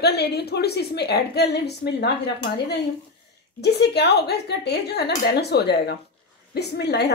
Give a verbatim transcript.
ले रही हूँ, थोड़ी सी इसमें ऐड कर लें। बिस्मिल्लाहिर्रहमानिर्रहीम, जिससे क्या होगा, इसका टेस्ट जो है ना बैलेंस हो जाएगा। बिस्मिल्लाह।